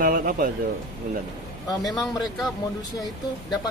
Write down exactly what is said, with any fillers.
Alat apa itu? Uh, memang mereka modusnya itu dapat